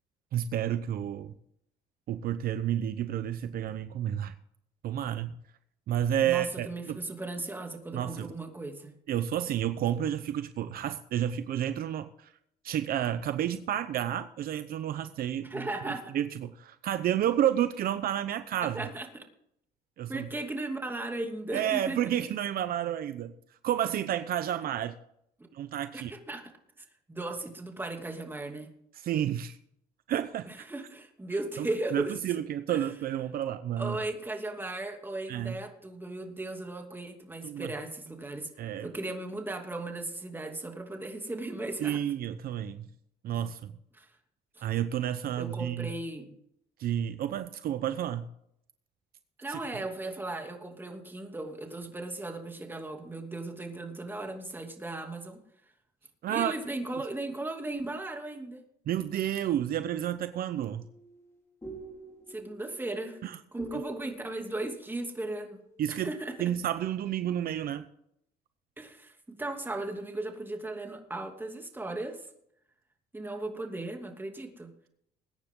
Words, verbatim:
Espero que o, o porteiro me ligue para eu descer e pegar minha encomenda. Tomara. Mas é. Nossa, eu também fico super ansiosa quando eu Nossa, compro alguma coisa. eu sou assim, eu compro, eu já fico, tipo, ras- eu já fico, eu já entro no. Che- ah, acabei de pagar, eu já entro no rasteio, rastreio, tipo, cadê o meu produto que não tá na minha casa? Eu Por sou. que que não embalaram ainda? É, por que que não embalaram ainda? Como assim tá em Cajamar? Não tá aqui. Doce, tudo para em Cajamar, né? Sim. Meu Não, não é Deus. possível que todas as coisas vão pra lá. Ou Mas, em Cajamar, ou em é, Indaiatuba. Meu Deus, eu não aguento mais esperar tudo- esses lugares. Eu é, queria me mudar para uma dessas cidades só para poder receber mais rápido. sim, eu também. Nossa. Aí eu tô nessa Eu de, comprei. de... Opa, desculpa, pode falar. Não é, Sim. eu ia falar, eu comprei um Kindle. Eu tô super ansiosa para chegar logo. Meu Deus, eu tô entrando toda hora no site da Amazon. E Ah, eles nem, colo... nem, colo... nem embalaram ainda. meu Deus! E a previsão é até quando? Segunda-feira. Como que eu vou aguentar mais dois dias esperando? Isso que tem um sábado e um domingo no meio, né? Então, sábado e domingo eu já podia estar lendo altas histórias e não vou poder, não acredito.